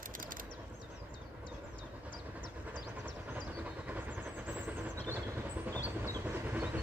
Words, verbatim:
(no speech)